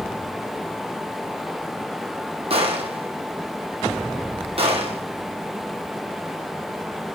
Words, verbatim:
(no speech)